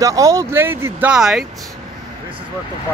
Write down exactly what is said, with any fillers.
The old lady died. This is what